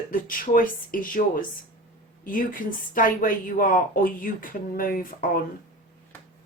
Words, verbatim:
The choice is yours. You can stay where you are or you can move on.